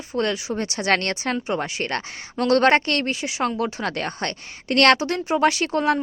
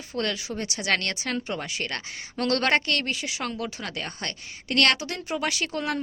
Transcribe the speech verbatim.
ফুলের শুভেচ্ছা জানিয়েছেন প্রবাসীরা। মঙ্গলবার তাকে এই বিশেষ সংবর্ধনা দেওয়া হয়। তিনি এতদিন প্রবাসী কল্যাণ